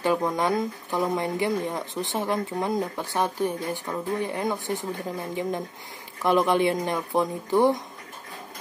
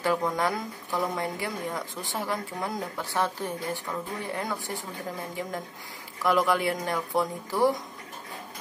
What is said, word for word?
teleponan. Kalau main game ya susah kan, cuman dapat satu ya guys. Kalau dua ya enak sih sebenarnya main game. Dan kalau kalian nelpon itu